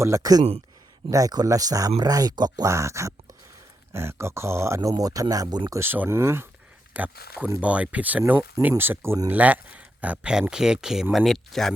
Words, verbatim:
คนละครึ่งได้คนละสามไร่กว่าๆครับก็ขออนุโมทนาบุญกุศลกับคุณบอยพิษณุนิ่มสกุลและแพนเค้กเขมนิดจา